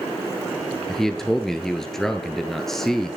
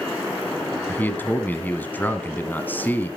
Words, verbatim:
He had told me that he was drunk and did not see